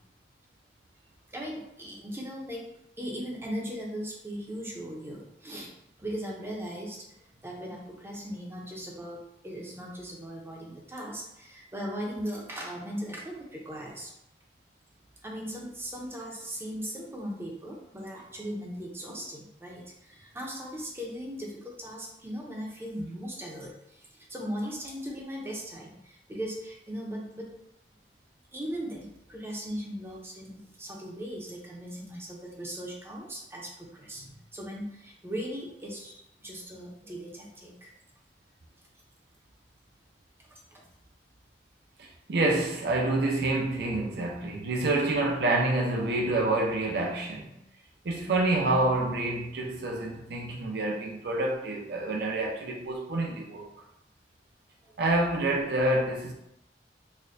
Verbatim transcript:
I mean, you know, like e- even energy levels play a huge role here because I've realized that when I procrastinate, not just about it is not just about avoiding the task, but avoiding the uh, mental effort it requires. I mean, some some tasks seem simple on paper, but are actually mentally exhausting, right? I've started scheduling difficult tasks, you know, when I feel most alert. So mornings tend to be my best time because you know, but but even then, procrastination works in subtle ways, like convincing myself that research counts as progress. So when really it's just a delay tactic. Yes, I do the same thing exactly. Researching or planning as a way to avoid real action. It's funny how our brain tricks us into thinking we are being productive uh, when we are actually postponing the work. I have read that this is